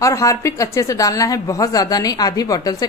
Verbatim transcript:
और हार्पिक अच्छे से डालना है, बहुत ज्यादा नहीं, आधी बोतल से